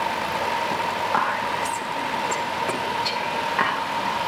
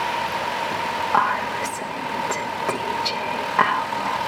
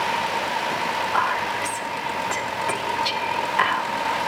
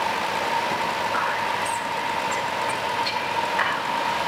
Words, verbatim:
are listening to D J L.